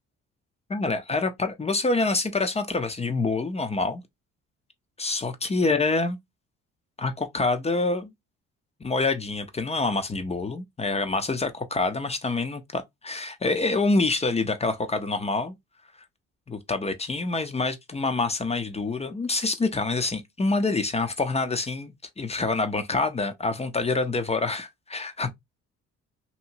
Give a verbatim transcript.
Cara, era, pa- você olhando assim parece uma travessa de bolo normal, só que é a cocada molhadinha, porque não é uma massa de bolo, é a massa de cocada, mas também não tá. É, é um misto ali daquela cocada normal, do tabletinho, mas mais pra uma massa mais dura. Não sei explicar, mas assim, uma delícia. É uma fornada assim, e ficava na bancada, a vontade era devorar.